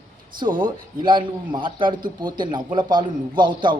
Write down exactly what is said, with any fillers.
So ఇలా నువ్వు మాట్లాడుతూ పోతే నవ్వుల పాలు నువ్వు అవుతావు.